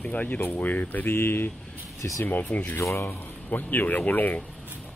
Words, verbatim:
點解呢度會俾啲鐵絲網封住咗啦？喂，呢度有個窿喎。